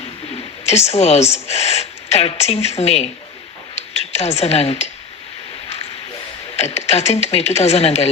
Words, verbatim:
This was thirteenth May two thousand and thirteenth May two thousand eleven.